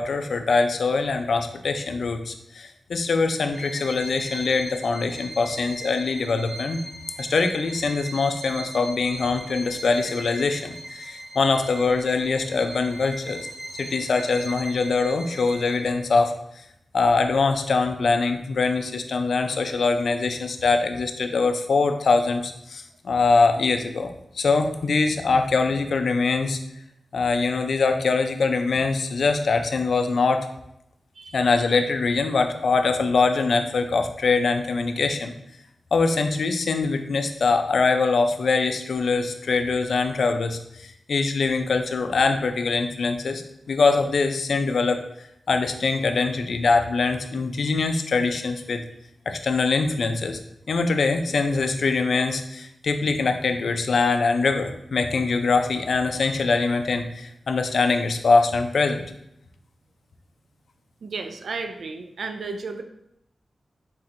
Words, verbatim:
water, fertile soil, and transportation routes. This river centric civilization laid the foundation for Sindh's early development. Historically, Sindh is most famous for being home to Indus Valley civilization, one of the world's earliest urban cultures. Cities such as Mohenjo-daro shows evidence of uh, advanced town planning, drainage systems, and social organizations that existed over four thousand uh, years ago. So these archaeological remains, uh, you know, these archaeological remains suggest that Sindh was not an isolated region but part of a larger network of trade and communication. Over centuries, Sindh witnessed the arrival of various rulers, traders, and travelers, each leaving cultural and political influences. Because of this, Sindh developed a distinct identity that blends indigenous traditions with external influences. Even today, Sindh's history remains deeply connected to its land and river, making geography an essential element in understanding its past and present. Yes, I agree. And the geog-